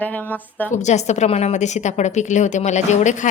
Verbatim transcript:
आहे मस्त. खूप जास्त प्रमाणामध्ये सीताफळ पिकले होते. मला जेवढे खा